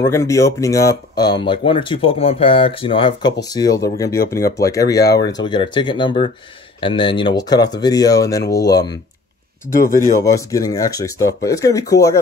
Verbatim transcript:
We're going to be opening up um, like one or two Pokemon packs. You know, I have a couple sealed that we're going to be opening up like every hour until we get our ticket number. And then, you know, we'll cut off the video and then we'll um, do a video of us getting actually stuff. But it's going to be cool. I got